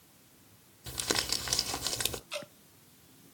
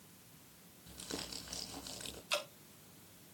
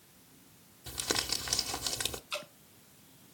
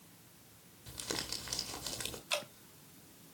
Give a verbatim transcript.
(no speech)